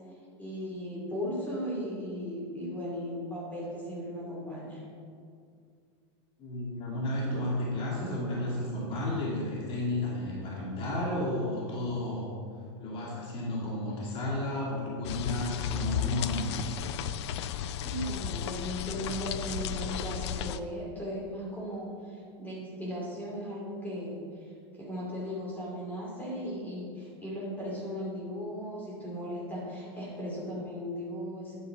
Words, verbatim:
y pulso y, y, y bueno, y un papel que siempre me acompaña. ¿Y alguna vez tomaste clases, alguna clase formal de, de técnicas de, para pintar o, o todo lo vas haciendo como te salga, por tu cuenta? ¿Cómo, cómo manejas? No, realmente nunca he tenido unas clases de esto, es más como de inspiración, es algo que, que como te digo, o sea, me nace y, y, y lo expreso en el dibujo, si estoy molesta, expreso también en un dibujo,